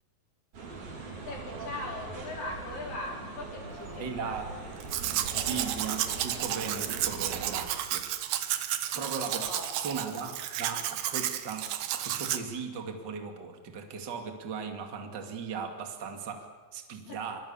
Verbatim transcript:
E la Bibbia, tutto bene, tutto bene, grazie. Proprio la persona adatta a questa, questo quesito che volevo porti, perché so che tu hai una fantasia abbastanza spigliata.